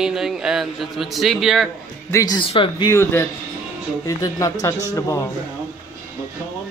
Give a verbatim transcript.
And with Xavier, they just reviewed it. He did not touch the ball.